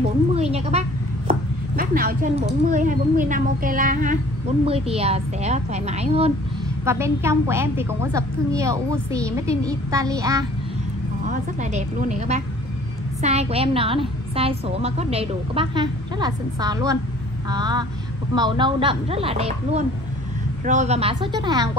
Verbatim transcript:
bốn mươi nha các bác. Bác nào chân bốn mươi hay bốn mươi lăm ok la ha. bốn mươi thì sẽ thoải mái hơn. Và bên trong của em thì cũng có dập thương hiệu Uzi made in Italia. Đó, rất là đẹp luôn này các bác. Size của em nó này, size số mà có đầy đủ các bác ha, rất là xịn sò luôn. Đó, một màu nâu đậm rất là đẹp luôn. Rồi và mã số chốt hàng của